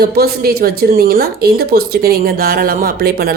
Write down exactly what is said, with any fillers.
Percentage வச்சுருந்தீங்கன்னா இந்த போஸ்ட்டுக்கு நீங்கள் தாராளமாக அப்ளை பண்ணலாம்.